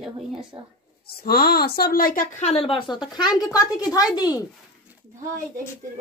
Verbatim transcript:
हुई है सब। हाँ सब लड़का खा लेल बार सो तो खान के कथी की धोई दी धोई दे।